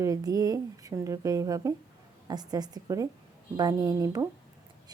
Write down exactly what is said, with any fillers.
করে দিয়ে সুন্দর করে এভাবে আস্তে আস্তে করে বানিয়ে নিব।